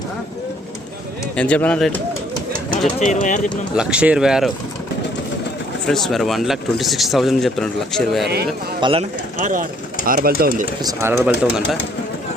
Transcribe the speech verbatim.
ఎంత చెప్పినా రేట్? లక్ష ఇరవై ఆరు ఫ్రెండ్స్. మరి one lock twenty six thousand చెప్తున్నాడు. లక్ష ఇరవై ఆరు. పళ్ళన ఆరు బలితో ఉంది. ఆరు ఆరు బలితో ఉందంట.